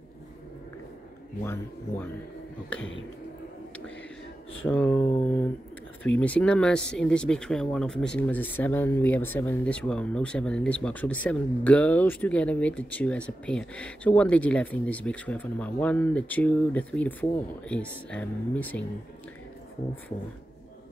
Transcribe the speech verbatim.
one one. Okay, so three missing numbers in this big square. One of the missing numbers is seven. We have a seven in this row, no seven in this box, so the seven goes together with the two as a pair. So one digit left in this big square for number one. The two, the three, the four is um, missing. Four four.